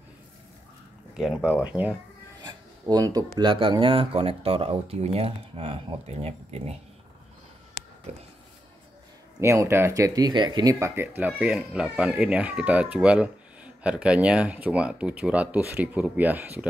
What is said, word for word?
bagian bawahnya. Untuk belakangnya konektor audionya, nah modelnya begini. Tuh. Ini yang udah jadi kayak gini pakai delapan in ya, kita jual harganya cuma tujuh ratus ribu rupiah sudah.